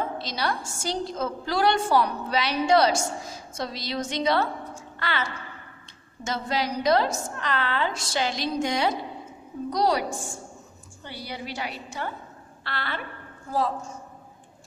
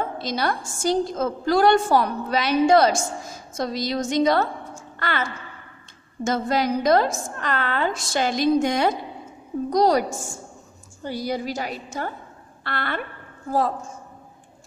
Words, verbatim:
in a sing uh, plural form, vendors. So we using a are. The vendors are selling their goods. So here we write the are verb.